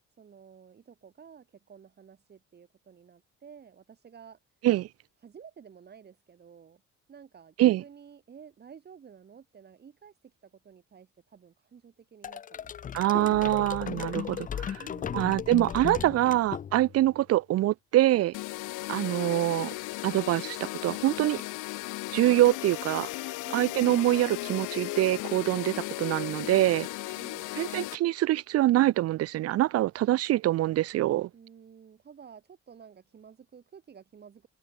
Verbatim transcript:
その、いとこが結婚の話っていうことになって、私がええ。初めてでもないですけど、なんかええ。逆に「え、大丈夫なの？」ってなんか言い返してきたことに対して多分感情的になったんですよね。ああ、なるほど。まあ、でもあなたが相手のことを思って、あの、アドバイスしたことはほんとに重要っていうか、相手の思いやる気持ちで行動に出たことなので、全然気にする必要はないと思うんですよね。あなたは正しいと思うんですよ。うーん、ただ、ちょっとなんか気まずく空気が気まずく